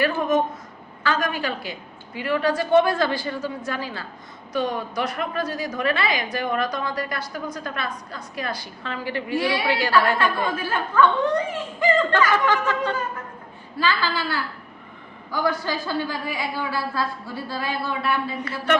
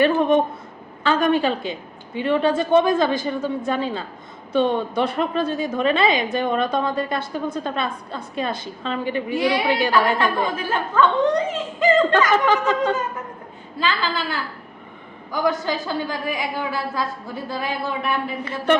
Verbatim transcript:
বের হবো আগামীকালকে, ভিডিওটা যে কবে যাবে সেটা তো আমি জানি না। তো দর্শকরা যদি ধরে নেয় যে ওরা তো আমাদেরকে আসতে বলছে, তারপরে আজকে আসি ফার্মগেটে ব্রিজের উপরে গিয়ে দাঁড়ায় থাকবো। না না না না, অবশ্যই শনিবারে এগারোটা ঘড়ি ধরে এগারোটা আমরা